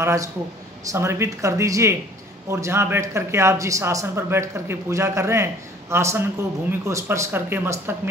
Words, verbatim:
महाराज को समर्पित कर दीजिए। और जहाँ बैठ करके आप जिस आसन पर बैठ करके पूजा कर रहे हैं, आसन को, भूमि को स्पर्श करके मस्तक में